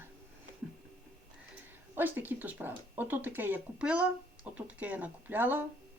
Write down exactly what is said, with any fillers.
Ось такі то справи. Ото таке я купила, ото таке я накупляла.